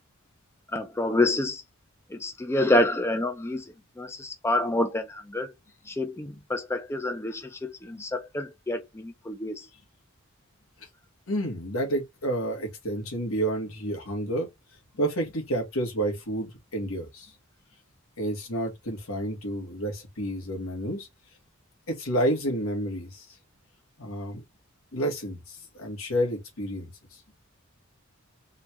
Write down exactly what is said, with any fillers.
uh, progresses, it's clear that uh, you know means influences far more than hunger, shaping perspectives and relationships in subtle yet meaningful ways. Mm, that ex- uh, extension beyond hu- hunger perfectly captures why food endures. It's not confined to recipes or menus, it's lives in memories, um, lessons, and shared experiences.